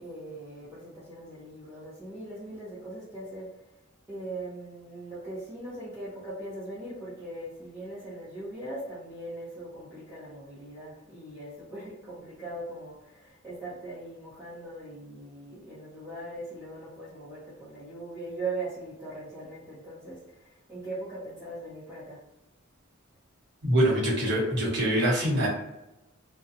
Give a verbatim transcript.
eh, presentaciones de libros, así miles, miles de cosas que hacer. Eh, lo que sí no sé en qué época piensas venir, porque si vienes en las lluvias también eso complica la movilidad y es súper complicado como estarte ahí mojando y en los lugares y luego no puedes moverte por la lluvia y llueve así torrencialmente. Entonces, ¿en qué época pensabas venir para acá? Bueno, yo quiero, yo quiero ir a final,